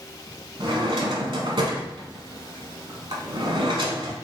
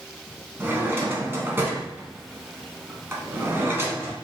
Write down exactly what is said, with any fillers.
(no speech)